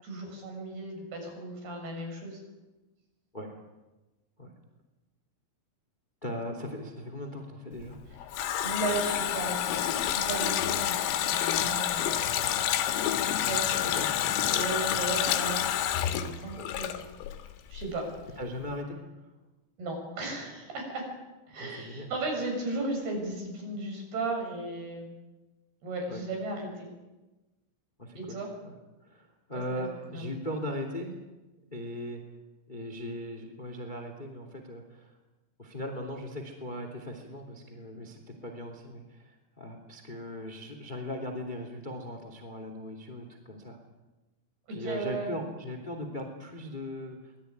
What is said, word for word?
toujours s'ennuyer, de pas trop faire la même chose. Ouais, ouais. Tu as ça fait ça fait combien de temps que tu en fais déjà? Là, ça fait Je sais pas. Et tu as jamais arrêté? Non. Oh, c'est génial. En fait, j'ai toujours eu cette discipline du sport et ouais, Ouais. j'ai jamais arrêté. Ouais, c'est Et cool, toi? ouais. Tu as fait ça depuis Heu, combien j'ai de eu temps? peur d'arrêter et et j'ai j ouais, j'avais arrêté, mais en fait, heu, au final, maintenant, je sais que je pourrais arrêter facilement parce que mais c'est peut-être pas bien aussi, mais, heu, parce que j j'arrivais à garder des résultats en faisant attention à la nourriture, des trucs comme ça. OK, Puis, heu, j'avais peur ouais. j'avais peur de perdre plus de